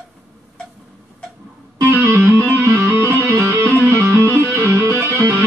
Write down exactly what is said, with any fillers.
(no speech)